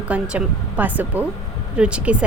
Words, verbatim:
కొంచెం పసుపు, రుచికి